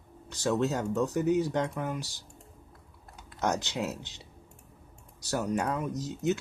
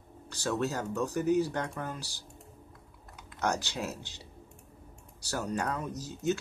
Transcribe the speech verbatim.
So we have both of these backgrounds uh, changed. So now you, you